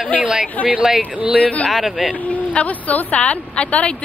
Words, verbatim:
Me like, re like live out of it. I was so sad. I thought I did.